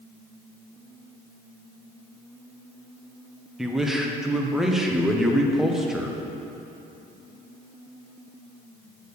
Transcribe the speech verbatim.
He wished to embrace you and you repulsed her.